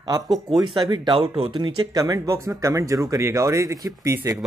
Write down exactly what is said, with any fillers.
आपको कोई सा भी डाउट हो तो नीचे कमेंट बॉक्स में कमेंट जरूर करिएगा। और ये देखिए पीस एक बार